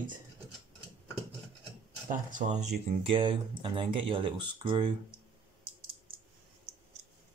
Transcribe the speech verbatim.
back as far as you can go, and then get your little screw